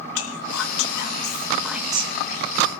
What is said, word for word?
Do you want to know a secret?